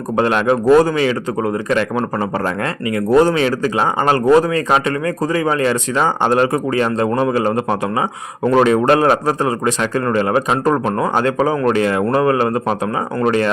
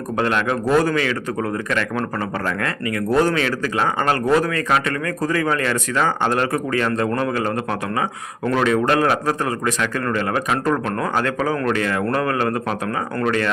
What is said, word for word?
பதிலாக கோதுமை எடுத்துக்கொள்வதற்கு ரெக்கமெண்ட் பண்ணப்படுறாங்க. நீங்கள் கோதுமை எடுத்துக்கலாம், ஆனால் கோதுமையை காட்டிலுமே குதிரைவாலி அரிசி தான் அதில் இருக்கக்கூடிய அந்த உணவுகளில் வந்து பார்த்தோம்னா உங்களுடைய உடல் ரத்தத்தில் இருக்கக்கூடிய சர்க்கரையினுடைய அளவை கண்ட்ரோல் பண்ணும். அதே போல் உங்களுடைய உணவுகளில் வந்து பார்த்தோம்னா உங்களுடைய